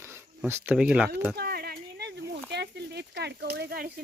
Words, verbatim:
मस्तपैकी लागतात. मोठे असतील तेच काढ, कवळे काढशील